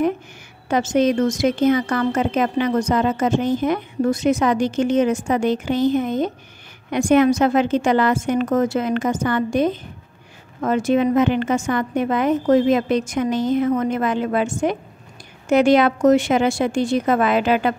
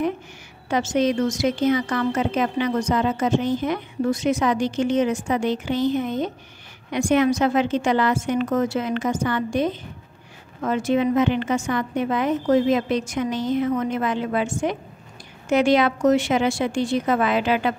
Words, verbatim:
हैं, तब से ये दूसरे के यहाँ काम करके अपना गुजारा कर रही हैं। दूसरी शादी के लिए रिश्ता देख रही हैं। ये ऐसे हमसफ़र की तलाश है इनको, जो इनका साथ दे और जीवन भर इनका साथ निभाए। कोई भी अपेक्षा नहीं है होने वाले वर से। तो यदि आपको सरस्वती जी का बायोडाटा